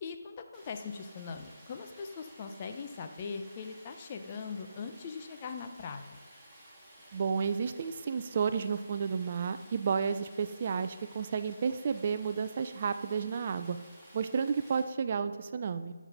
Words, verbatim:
E quando acontece um tsunami, como as pessoas conseguem saber que ele está chegando antes de chegar na praia? Bom, existem sensores no fundo do mar e boias especiais que conseguem perceber mudanças rápidas na água, mostrando que pode chegar um tsunami.